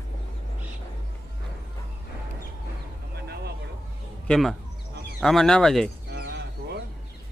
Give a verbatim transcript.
કેમાં આમાં નાવા જાય